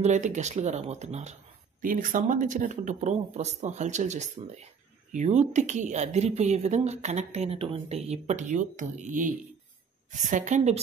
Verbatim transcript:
ఇందులో అయితే గెస్టులుగా రాబోతున్నారు. దీనికి సంబంధించినటువంటి ప్రోమో ప్రస్తుతం హల్చల్ చేస్తుంది. యూత్కి అదిరిపోయే విధంగా కనెక్ట్ అయినటువంటి ఇప్పటి యూత్ ఈ సెకండ్